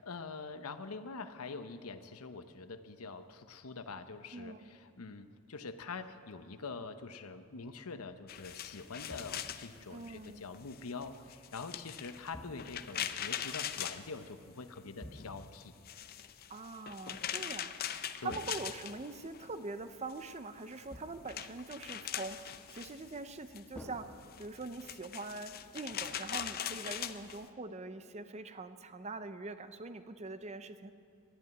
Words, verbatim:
呃，然后另外还有一点，其实我觉得比较突出的吧，就是，嗯嗯，就是他有一个就是明确的，就是喜欢的这种这个叫目标，然后其实他对这个学习的环境就不会特别的挑剔。啊，这样，他们会有对。什么一些特别的方式吗？还是说他们本身就是从学习这件事情，就像比如说你喜欢运动，然后你可以在运动中获得一些非常强大的愉悦感，所以你不觉得这件事情